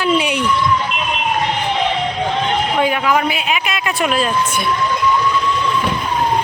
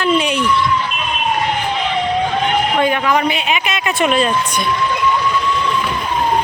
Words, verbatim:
নেই। ওই দেখো আমার মেয়ে একা একা চলে যাচ্ছে।